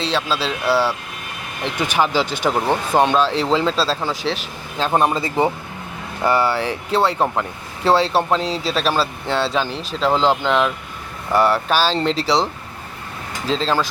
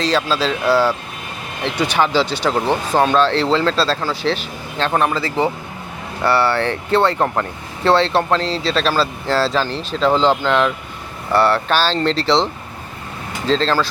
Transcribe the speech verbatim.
এই আপনাদের একটু ছাড় দেওয়ার চেষ্টা করব। সো আমরা এই ওয়েলমেটটা দেখানো শেষ, এখন আমরা দেখব কেওয়াই কোম্পানি। কেওয়াই কোম্পানি যেটাকে আমরা জানি সেটা হলো আপনার কায়াং মেডিকেল, যেটাকে আমরা